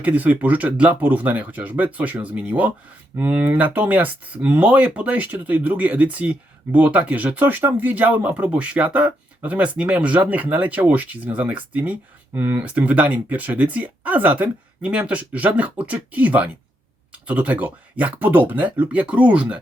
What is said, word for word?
Kiedy sobie pożyczę dla porównania chociażby, co się zmieniło. Natomiast moje podejście do tej drugiej edycji było takie, że coś tam wiedziałem a propos świata, natomiast nie miałem żadnych naleciałości związanych z tymi, z tym wydaniem pierwszej edycji, a zatem nie miałem też żadnych oczekiwań co do tego, jak podobne lub jak różne